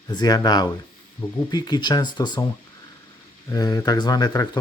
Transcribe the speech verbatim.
zjadały. Bo głupiki często są tak zwane traktowane